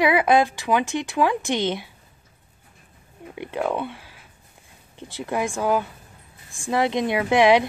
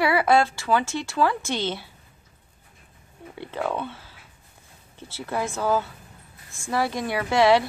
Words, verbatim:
of twenty twenty. There we go. Get you guys all snug in your bed.